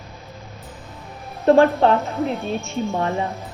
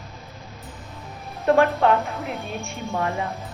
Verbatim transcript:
তোমার পাথরে দিয়েছি মালা।